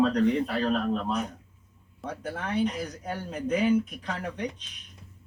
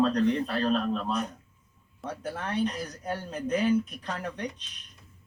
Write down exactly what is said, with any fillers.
Madaliin, tayo na ang lamang. But the line is Elmeden Kikanovic.